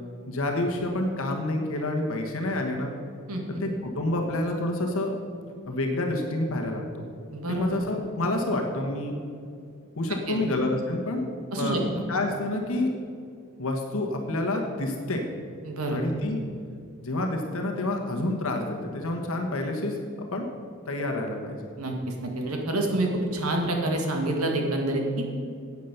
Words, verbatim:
ज्या दिवशी आपण काम नाही केलं आणि पैसे नाही आले ना, हं, तर हं. ते कुटुंब आपल्याला थोडंसं असं वेगळ्या दृष्टीने पाहायला लागतो. ते माझं बरोबर. असं मला असं वाटतं, मी होऊ शकतो मी नक्कीच. गलत असेन, पण असू अ, शकतं. काय असतं ना, की वस्तू आपल्याला दिसते आणि बरोबर. ती जेव्हा दिसते ना, तेव्हा अजून त्रास देते. त्याच्याहून छान पहिल्याशीच आपण तयार राहायला पाहिजे. नक्कीच, नक्कीच. म्हणजे खरंच तुम्ही खूप छान प्रकारे सांगितलत एकंदरीत, की